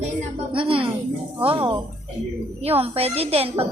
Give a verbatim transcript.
Mm-hmm. Oo. Yun, pwede din. Pag